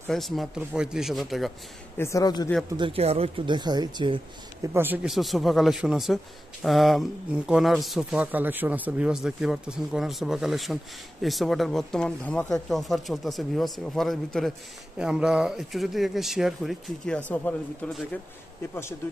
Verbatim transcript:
Price মাত্র পঁয়ত্রিশ হাজার টাকা। এছাড়াও যদি আপনাদেরকে আরও একটু দেখাই যে এই পাশে কিছু সোফা কালেকশন আছে, কর্নার সোফা কালেকশন আছে ভিউয়ার্স, দেখতে পারতেছেন কর্নার সোফা কালেকশন। এই সোফাটার বর্তমান ধামাকা একটা অফার চলতেছে ভিউয়ার্স। অফারের ভিতরে আমরা একটু যদি একে শেয়ার করি কী কী আছে অফারের ভিতরে দেখেন। এই পাশে দুই